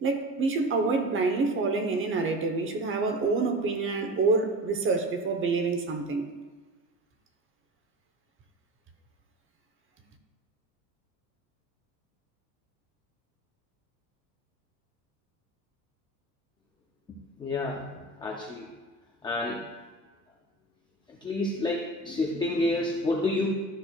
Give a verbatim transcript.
Like we should avoid blindly following any narrative. We should have our own opinion or research before believing something. Yeah, actually. And at least like shifting gears, what do you